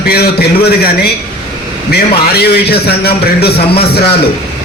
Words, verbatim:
పేరో తెలియదు కానీ మేము ఆర్యవైశ్య సంఘం రెండు సంవత్సరాలు